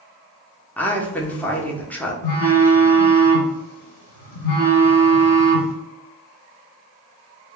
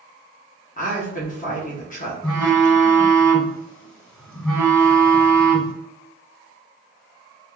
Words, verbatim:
I've been fighting the trap.